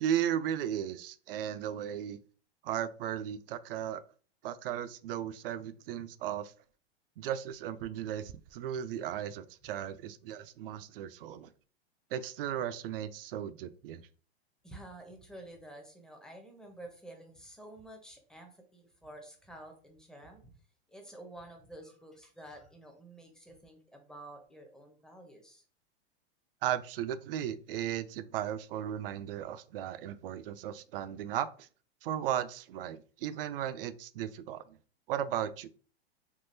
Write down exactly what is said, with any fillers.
He really is, and the way Harper Lee tackle, tackles those heavy themes of justice and prejudice through the eyes of the child is just masterful. It still resonates so deeply. Yeah, it really does. You know, I remember feeling so much empathy for Scout and Jerem. It's one of those books that, you know, makes you think about your own values. Absolutely, it's a powerful reminder of the importance of standing up for what's right, even when it's difficult. What about you?